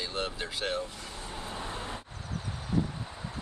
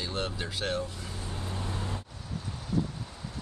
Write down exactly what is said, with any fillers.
They love themselves.